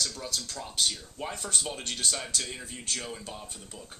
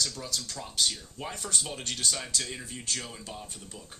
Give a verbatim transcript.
have brought some props here. Why, first of all, did you decide to interview Joe and Bob for the book?